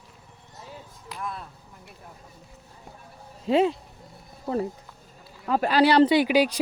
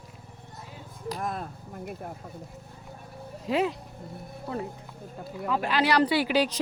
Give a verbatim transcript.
हे कोण आहे? आणि आमच्या इकडे एक